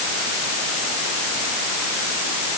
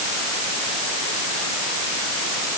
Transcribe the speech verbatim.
(no speech)